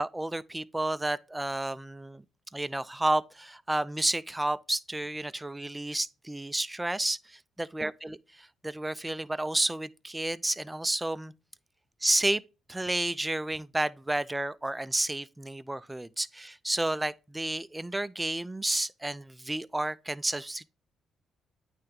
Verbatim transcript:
uh, older people that um, you know help. Uh, music helps to you know to release the stress that we are feeling that we're feeling, but also with kids, and also mm, safe play during bad weather or unsafe neighborhoods. So like the indoor games and V R can substitute